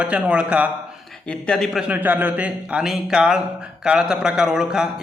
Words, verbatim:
वचन ओळखा इत्यादी प्रश्न विचारले होते आणि काळ काळाचा प्रकार ओळखा